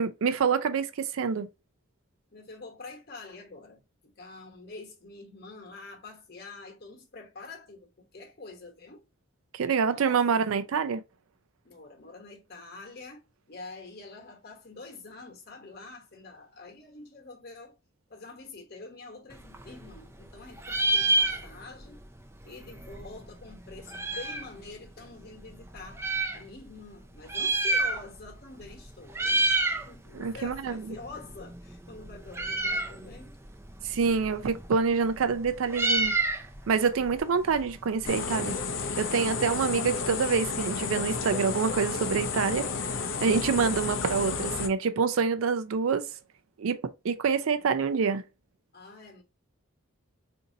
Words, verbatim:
Me falou, acabei esquecendo. Mas eu vou para a Itália agora. Ficar um mês com minha irmã lá, passear, e tô nos preparativos, porque é coisa, viu? Que legal, tua irmã mora na Itália? Mora, mora na Itália, e aí ela já tá assim dois anos, sabe, lá, sendo a- aí a gente resolveu fazer uma visita, eu e minha outra irmã. Então a gente conseguiu uma passagem e de volta com um preço bem maneiro, e estamos indo visitar a minha irmã. Mas ansiosa também estou. Ah, Você que é maravilha. ansiosa quando vai para algum lugar também? Sim, eu fico planejando cada detalhezinho. Mas eu tenho muita vontade de conhecer a Itália. Eu tenho até uma amiga que toda vez que a gente vê no Instagram alguma coisa sobre a Itália, a gente manda uma pra outra, assim. É tipo um sonho das duas e, e conhecer a Itália um dia. Ah, é